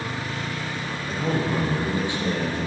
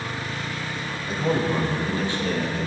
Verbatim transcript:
I called Parker the next day after